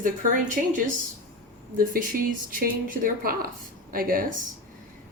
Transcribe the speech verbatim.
the current changes, the fishies change their path, I guess.